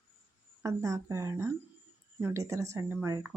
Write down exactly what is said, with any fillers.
ಅದನ್ನ ಹಾಕೋಣ ನೋಡಿ. ಈ ಥರ ಸಣ್ಣ ಮಾಡಿಟ್ಕೊಂಡು